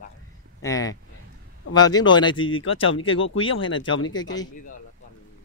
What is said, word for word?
À, vào những đồi này thì có trồng những cây gỗ quý không hay là trồng những cây cây?